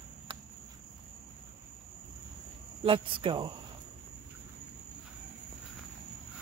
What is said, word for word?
Let's go.